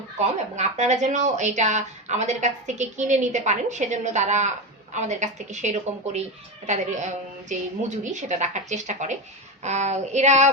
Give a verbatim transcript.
কম, এবং আপনারা যেন এটা আমাদের কাছ থেকে কিনে নিতে পারেন সেজন্য তারা আমাদের কাছ থেকে সেই রকম করেই তাদের যে মজুরি সেটা রাখার চেষ্টা করে। এরা